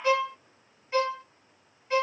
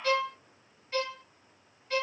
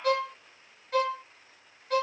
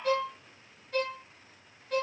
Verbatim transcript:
(no speech)